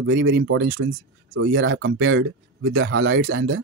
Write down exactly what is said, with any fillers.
very very important students. So here I have compared with the halides and the